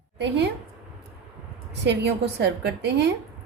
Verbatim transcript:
हैं, सेवियों को सर्व करते हैं।